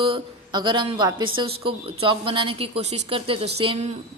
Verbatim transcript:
अगर हम वापस से उसको चौक बनाने की कोशिश करते तो सेम